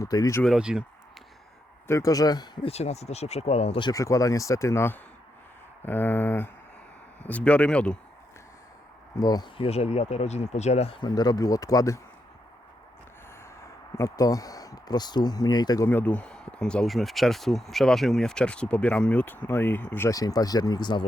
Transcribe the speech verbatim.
do tej liczby rodzin. Tylko że wiecie, na co to się przekłada? No to się przekłada niestety na e, zbiory miodu. Bo jeżeli ja te rodziny podzielę, będę robił odkłady, no to po prostu mniej tego miodu, tam załóżmy w czerwcu, przeważnie u mnie w czerwcu pobieram miód, no i wrzesień, październik znowu